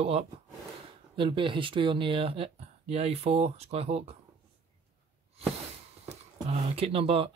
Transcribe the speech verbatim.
Up a little bit of history on the uh, the A four Skyhawk. Uh, kit number